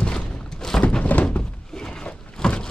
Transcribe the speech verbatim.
(no speech)